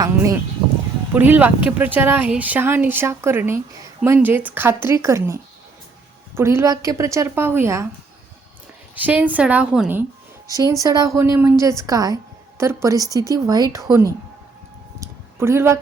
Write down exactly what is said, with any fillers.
सांगणे. पुढील वाक्यप्रचार आहे शहानिशा करणे म्हणजेच खात्री करणे. पुढील वाक्यप्रचार पाहूया. शेणसडा होणे. शेणसडा होणे म्हणजेच काय तर परिस्थिती वाईट होणे. पुढील वाक्य